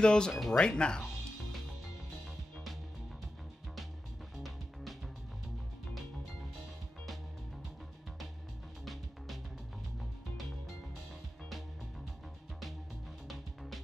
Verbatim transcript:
those right now.